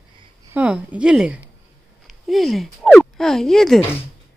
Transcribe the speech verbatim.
हाँ ये ले ये ले हाँ ये दे दे